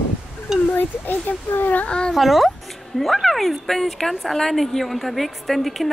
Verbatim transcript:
Hallo? Wow, jetzt bin ich ganz alleine hier unterwegs, denn die Kinder